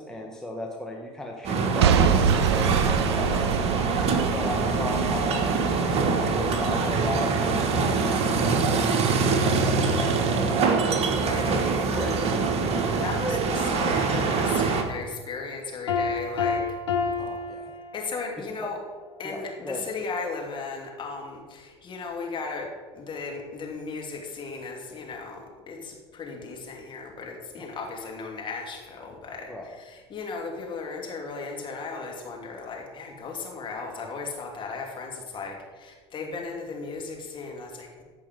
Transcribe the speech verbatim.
and so that's what I you kind of change experience every day, like oh, yeah. And so you know, in yeah, the city I live in, um, you know, we got the the music scene is, you know, it's pretty decent here, but it's, you know, obviously no Nashville, but right. You know, the people that are into it are really into it. I always wonder, like, man, go somewhere else. I've always thought that. I have friends that's like, they've been into the music scene, and I was like,